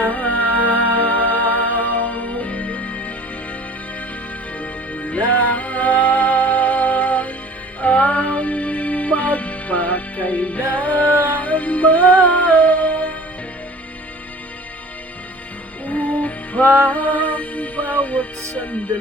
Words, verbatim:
lang ang magpakailanman upang bawat sandali